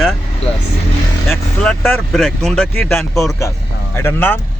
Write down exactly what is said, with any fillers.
class, accelerator, break, কোনটা কি ডান পাওয়ার কাজ, এটার নাম